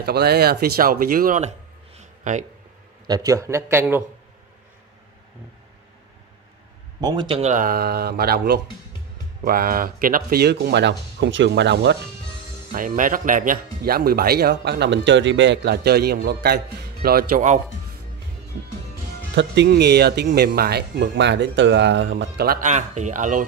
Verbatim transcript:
Các bạn thấy phía sau bên dưới của nó này. Đấy, đẹp chưa, nét căng luôn. Bốn cái chân là mạ đồng luôn, và cái nắp phía dưới cũng mạ đồng, khung sườn mạ đồng hết. Đấy, máy rất đẹp nha, giá mười bảy nha. Bác nào mình chơi Rebel là chơi những dòng loa cây, loa châu Âu, thích tiếng nghe tiếng mềm mại mượt mà đến từ mạch class A thì alo